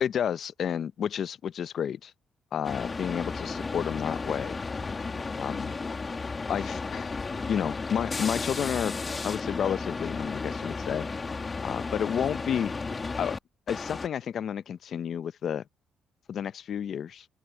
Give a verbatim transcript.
It does, and which is which is great. Uh, being able to support them that way. Um, I, you know, my my children are, I would say, relatively young, I guess you would say, uh, but it won't be. Uh, it's something I think I'm going to continue with the for the next few years.